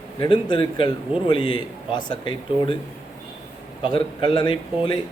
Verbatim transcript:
நெடுந்தெருக்கள் ஊர்வழியே பாசக்கயிற்றோடு பகற்கள்ளனைப் போலே